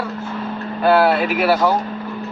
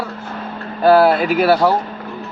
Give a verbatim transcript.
এদিকে দেখাও।